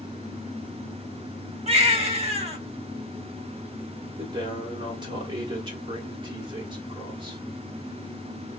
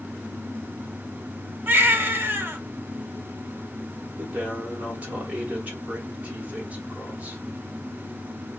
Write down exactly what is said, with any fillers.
Sit down and I'll tell Ada to bring tea things across.